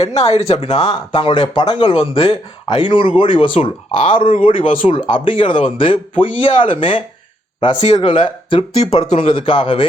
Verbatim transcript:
என்ன ஆயிடுச்சு அப்படின்னா தங்களுடைய படங்கள் வந்து ஐநூறு கோடி வசூல், ஆறுநூறு கோடி வசூல் அப்படிங்கிறத வந்து பொய்யாலுமே ரசிகர்களை திருப்திப்படுத்தணுங்கிறதுக்காகவே